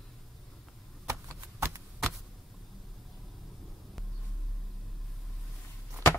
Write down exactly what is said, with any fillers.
(no speech)